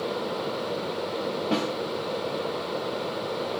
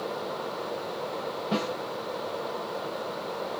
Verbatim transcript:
(no speech)